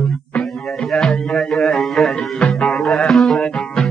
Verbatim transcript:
yeah, yeah, yeah, yeah, yeah.